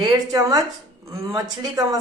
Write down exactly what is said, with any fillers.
डेढ़ चम्मच मछली का